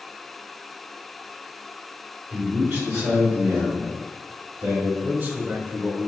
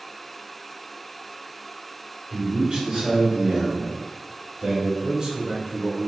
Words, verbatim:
He reached the side of the animal. Dad, let's go back to what we